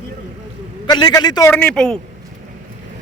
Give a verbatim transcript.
ਕੱਲੀ ਕੱਲੀ ਤੋੜਨੀ ਪਊ।